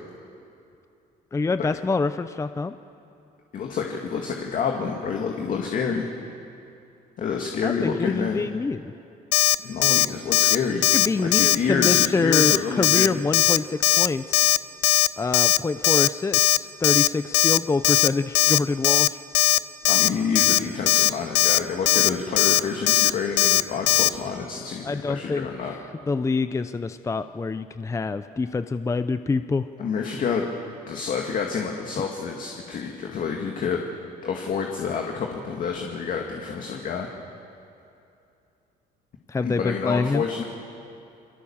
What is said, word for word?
Are you at basketball reference dot com? He looks like a, he looks like a goblin, bro. He, look, he looks scary. That's a scary looking man. Being mean. No, he just looks scary. You're being like mean to Mister Career one point six points, uh, zero point four assists, thirty-six field goal percentage, Jordan Walsh. I mean, he's a defensive minded guy. Look at his player efficiency rating and his box plus minus. I don't think the league is in a spot where you can have defensive minded people. I mean, if you got if you got a team like the Celtics, you could, I feel like you could afford to have a couple of possessions where you got a defensive guy. Have they but, been you know, playing him?